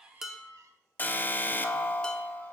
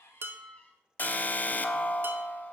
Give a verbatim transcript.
(no speech)